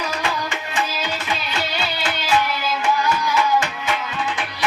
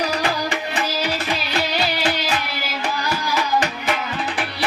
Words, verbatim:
(no speech)